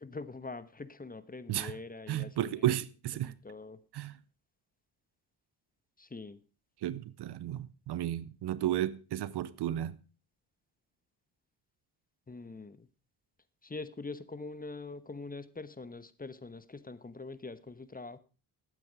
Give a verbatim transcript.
me preocupaba porque uno aprendiera y Porque, uy, hacerle ese- todo. Sí, qué brutal, no. A mí no tuve esa fortuna. mm, sí, es curioso como una, como unas personas, personas que están comprometidas con su trabajo